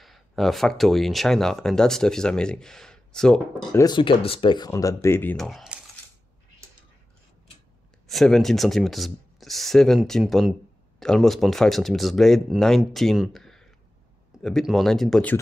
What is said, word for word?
uh, factory in China, and that stuff is amazing. So let's look at the spec on that baby now. seventeen centimeters, seventeen point, almost zero point five centimeters blade, nineteen, a bit more, nineteen point two